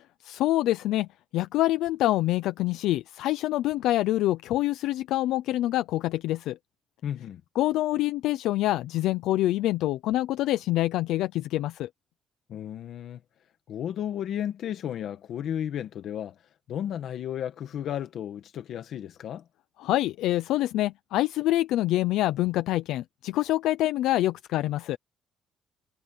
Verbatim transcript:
そうですね。役割分担を明確にし、最初の文化やルールを共有する時間を設けるのが効果的です。うんうん。合同オリエンテーションや事前交流イベントを行うことで信頼関係が築けます。うーん。合同オリエンテーションや交流イベントでは、どんな内容や工夫があると打ち解けやすいですか？はい、えーそうですね。アイスブレイクのゲームや文化体験、自己紹介タイムがよく使われます。